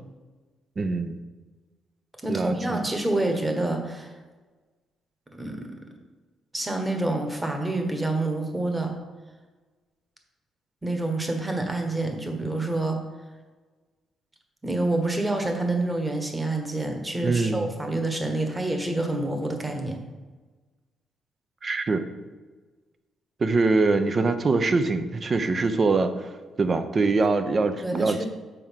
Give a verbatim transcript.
嗯，那同样，那是其实我也觉得，嗯，像那种法律比较模糊的那种审判的案件，就比如说那个《我不是药神》它的那种原型案件，去受嗯法律的审理，它也是一个很模糊的概念。是。就是你说他做的事情，他确实是做了，对吧？对于要要对，他要去